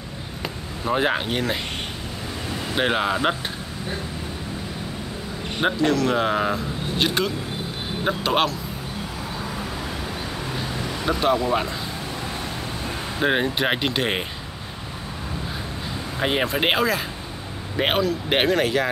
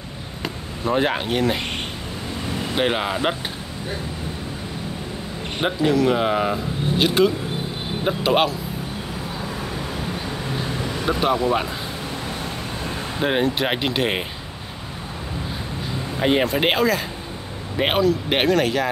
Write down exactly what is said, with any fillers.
Nó dạng như này. Đây là đất Đất nhưng uh, rất cứng. Đất tổ ong. Đất tổ ong các bạn ạ. Đây là những trái tinh thể. Anh em phải đẽo ra, Đẽo, đẽo như này ra